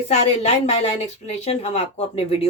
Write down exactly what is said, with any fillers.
सारे line by line explanation हम आपको अपने वीडियो